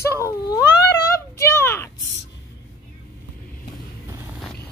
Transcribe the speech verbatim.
a lot of dots.